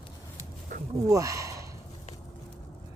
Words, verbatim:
우와.